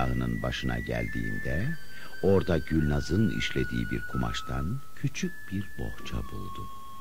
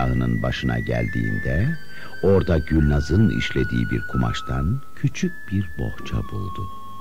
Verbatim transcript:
Dağı'nın başına geldiğinde orada Gülnaz'ın işlediği bir kumaştan küçük bir bohça buldu.